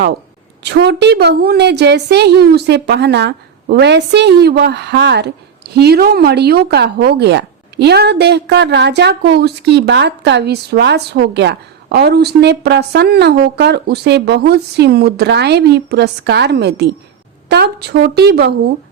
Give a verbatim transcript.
छोटी बहू ने जैसे ही उसे पहना वैसे ही वह हार हीरो मणियों का हो गया। यह देखकर राजा को उसकी बात का विश्वास हो गया और उसने प्रसन्न होकर उसे बहुत सी मुद्राएं भी पुरस्कार में दी। तब छोटी बहू